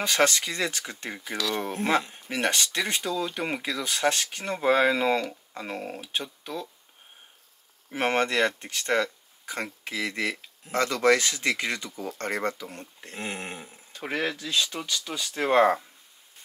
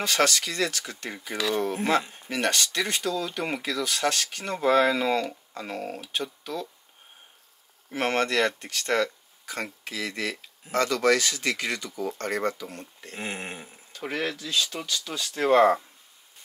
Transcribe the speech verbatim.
挿し木で作ってるけど、うん、まあみんな知ってる人多いと思うけど、挿し木の場合のあのちょっと今までやってきた関係でアドバイスできるとこあればと思って、うん、とりあえず一つとしては